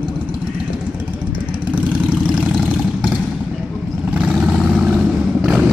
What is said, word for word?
(no speech)